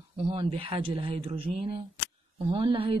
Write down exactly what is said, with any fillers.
وهون بحاجة لهيدروجينة وهون لهيدروجينة